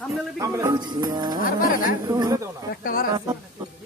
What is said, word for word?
আমরা